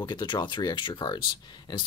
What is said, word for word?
we'll get to draw three extra cards. And